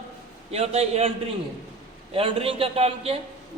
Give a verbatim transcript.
ये होता है एंड्रिंग है। एंड्रिंग का काम क्या है,